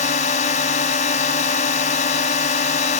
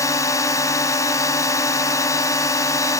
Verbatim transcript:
(no speech)